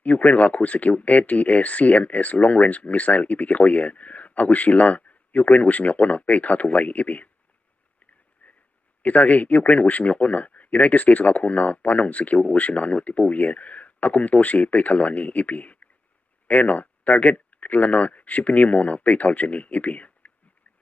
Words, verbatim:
Ukraine ကခုစကိူ A T A C M S long range missile ipi ke koye agushila Ukraine gushmi kona pe tha thu vai ipi itage Ukraine gushmi kona United States ga khuna panong sikiu gushina no tipo ye akum to si pe thalwani ipi ena target klana shipni mona pe thalcheni ipi